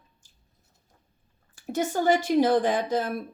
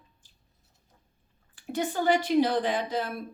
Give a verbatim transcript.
just to let you know that um,